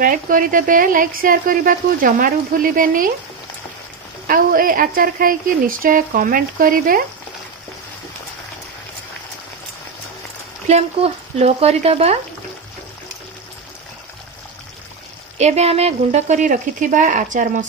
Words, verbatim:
Subscribe करदेवे like share करने को जमारू भूलिबेनी आउ ए आचार खाई निश्चय कमेंट करिवे। फ्लेम को लो करदेबा। एबे आमे गुंड करी रखिथिबा आचार